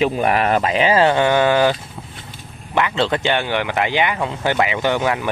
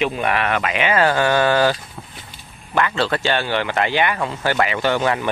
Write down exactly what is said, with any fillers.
chung là bẻ uh, bát được hết trơn rồi, mà tại giá không hơi bèo thôi ông anh. Mình